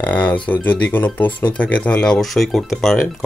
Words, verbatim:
So যদি কোনো প্রশ্ন থাকে তাহলে অবশ্যই করতে পারেন।